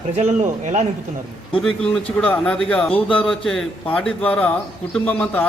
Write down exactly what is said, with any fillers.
ప్రజలలో ఎలా నింపుతున్నారు? పూర్వీకుల నుంచి కూడా అనాదిగా గోవు ద్వారా వచ్చే పాడి ద్వారా కుటుంబం అంతా